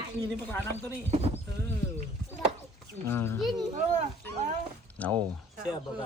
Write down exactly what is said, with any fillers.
มีในภาษานั่งตัวนี้เอออืมเอาเสียบ